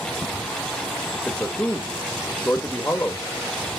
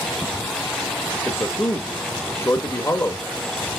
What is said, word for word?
It's a tube, so it could be hollow.